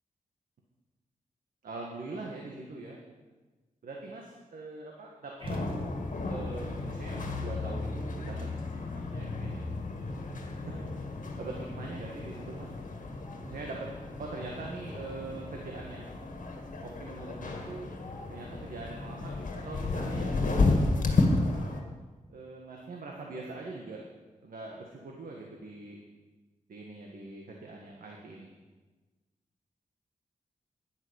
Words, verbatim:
Alhamdulillah ya di situ ya. Berarti Mas, eee, apa, tetap eksis, eee, maksudnya dua tahun ini tetap ya ini dapat hikmahnya dari situ Mas. Maksudnya dapat, oh ternyata nih, eee, kerjaan yang oke untuk aku, ternyata kerjaan yang masak atau misalnya eee, Masnya merasa biasa aja juga nggak bersyukur juga gitu di di ininya, di kerjaan yang I T ini?